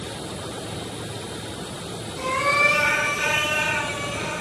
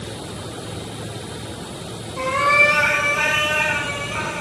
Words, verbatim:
(no speech)